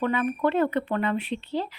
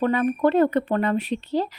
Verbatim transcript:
প্রণাম করে ওকে প্রণাম শিখিয়ে